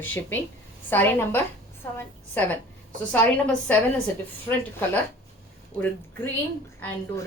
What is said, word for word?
shipping. Saree number seven. Seven. So saree number seven is a different color. Or a green and or